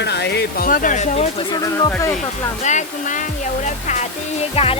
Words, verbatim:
आहे. बघा जवळचे सोडून लोक येतात लांब. बघ मग एवढं खाते ही गाड्या